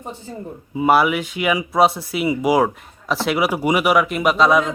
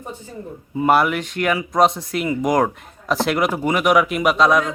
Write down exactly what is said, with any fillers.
Processing board Malaysian processing board. আচ্ছা এগুলো তো গুণে ধরার কিংবা কালার